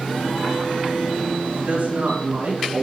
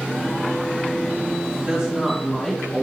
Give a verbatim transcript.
Does not like